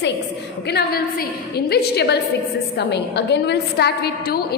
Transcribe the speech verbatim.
six. Okay, now we'll see in which table six is coming. Again, we'll start with two.